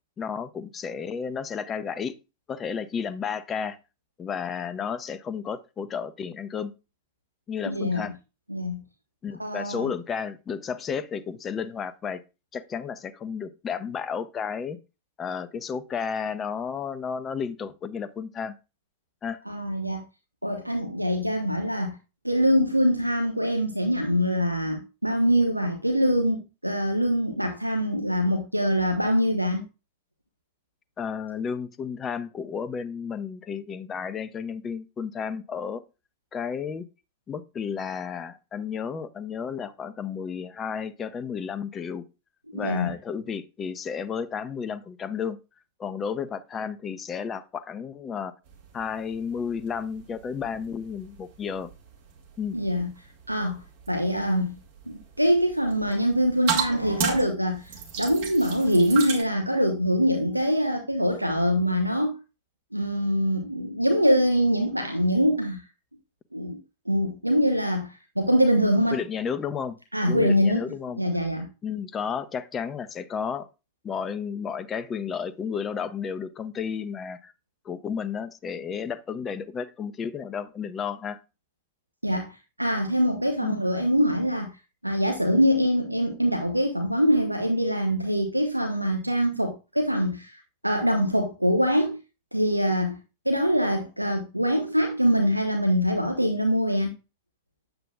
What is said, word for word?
nó cũng sẽ nó sẽ là ca gãy, có thể là chia làm ba ca, và nó sẽ không có hỗ trợ tiền ăn cơm như là full Yeah, time. yeah. Ừ. Và số Ờ, lượng ca được sắp xếp thì cũng sẽ linh hoạt, và chắc chắn là sẽ không được đảm bảo cái ờ, cái số ca nó nó nó liên tục cũng như là full time ha. à, dạ. Rồi anh vậy cho em hỏi là cái lương full time của em sẽ nhận là bao nhiêu, và cái lương ờ, lương part time là một giờ là bao nhiêu vậy anh? Ờ, lương full time của bên mình thì hiện tại đang cho nhân viên full time ở cái mức là anh nhớ anh nhớ là khoảng tầm mười hai cho tới mười lăm triệu, và Dạ. thử việc thì sẽ với tám mươi lăm phần trăm lương. Còn đối với part time thì sẽ là khoảng uh, hai mươi lăm cho tới ba mươi nghìn một giờ. Ừ. Dạ. À, vậy à, cái cái phần mà nhân viên full time thì có được à, đóng bảo hiểm hay là có được hưởng những cái à, cái hỗ trợ mà nó ừm, giống như những bạn những à, ừm, giống như là một công ty bình thường không Quy anh? định nhà nước đúng không? À, Đúng quy quy định định nhà nhà nước nước. đúng không? Dạ dạ dạ. Ừ, có, chắc chắn là sẽ có. Mọi mọi cái quyền lợi của người lao động đều được công ty mà của của mình nó sẽ đáp ứng đầy đủ hết, không thiếu cái nào đâu, em đừng lo ha. Dạ. À, thêm một cái Ừ. phần nữa em muốn hỏi là à, giả sử như em em em đậu cái phỏng vấn này và em đi làm thì cái phần mà trang phục, cái phần ờ, đồng phục của quán thì à, cái đó là à, quán phát cho mình hay là mình phải bỏ tiền ra mua vậy anh?